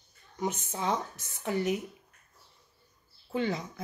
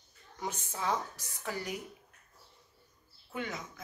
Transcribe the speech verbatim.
مرصعه بالسقلي كلها.